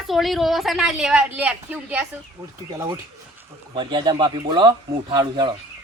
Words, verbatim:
સોળી રોવા ના લેવા લે થી ઊંઘ્યા છું ઉઠ તું પેલા ઉઠ મર્યાદા બાપી બોલો હું ઉઠાડું ચાલો